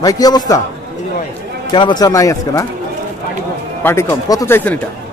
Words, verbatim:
ভাই কি অবস্থা? কেনা বেচা নাই আজকে না? পার্টি কম। কত চাইছেন এটা?